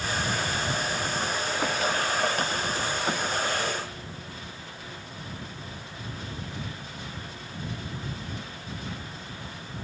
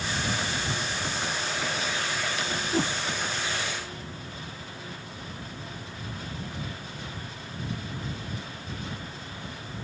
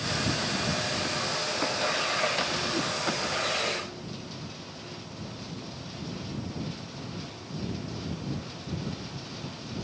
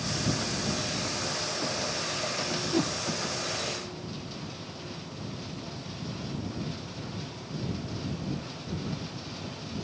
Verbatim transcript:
(no speech)